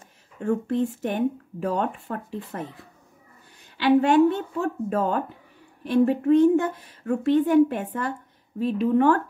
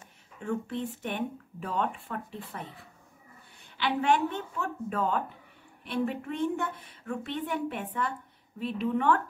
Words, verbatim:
rupees ten dot forty-five. And when we put dot in between the rupees and paisa, we do not